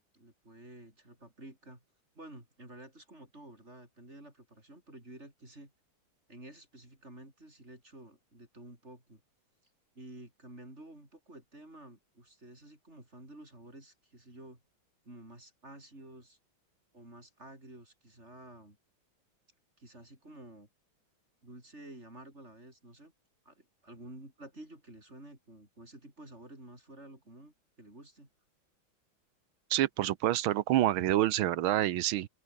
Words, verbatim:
le puede echar paprika. Bueno, en realidad es como todo, ¿verdad? Depende de la preparación, pero yo diría que ese, en ese específicamente sí le echo de todo un poco. Y cambiando un poco de tema, ¿usted es así como fan de los sabores, qué sé yo, como más ácidos o más agrios, quizá, quizá así como dulce y amargo a la vez, no sé? al- ¿Algún platillo que le suene con, con ese tipo de sabores más fuera de lo común, que le guste? Sí, por supuesto, algo como agridulce, ¿verdad? Y sí.